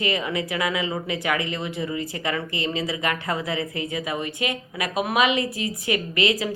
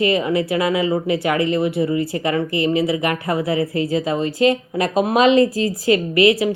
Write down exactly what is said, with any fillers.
છે અને ચણાના લોટને ચાળી લેવો જરૂરી છે, કારણ કે એમની અંદર ગાંઠા વધારે થઈ જતા હોય છે. અને આ કમાલની ચીજ છે. બે ચમચા